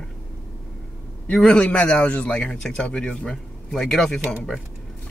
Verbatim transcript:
You really mad that I was just liking her TikTok videos, bro? Like, get off your phone, bro.